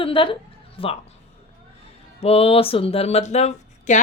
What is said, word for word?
सुंदर, वाह बहुत सुंदर। मतलब क्या